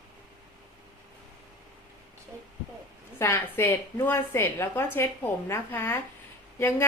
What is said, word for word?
สระเสร็จนวดเสร็จแล้วก็เช็ดผมนะคะยังไง